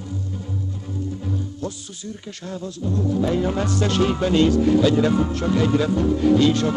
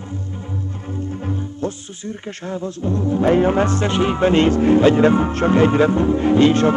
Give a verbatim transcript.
Hosszú szürke sáv az út, mely a messzeségbe néz, egyre fut, csak egyre fut, és a